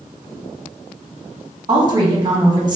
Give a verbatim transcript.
All three had gone over the